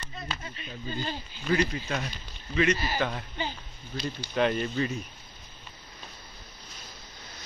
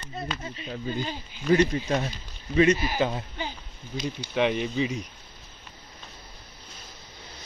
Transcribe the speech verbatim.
बीड़ी बीड़ी पीता है बीड़ी पीता है बीड़ी पीता है ये बीड़ी।